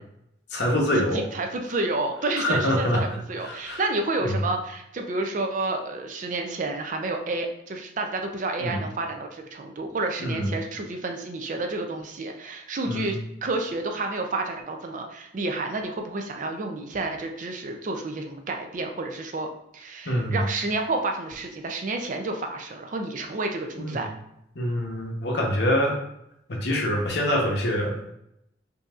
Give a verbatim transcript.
财富自由。财富自由，对，实现财富自由。那你会有什嗯么？就比如说，呃，十年前还没有 A，就是大家都不知道 A I 能嗯发展到这个程度，或者十年前嗯数据分析你学的这个东西，数据嗯。科学都还没有发展到这么厉害，那你会不会想要用你现在的这知识做出一些什么改变，或者是说，让嗯十年后发生的事情在十年前就发生，然后你成为这个主宰？嗯嗯，我感觉，呃即使我现在回去。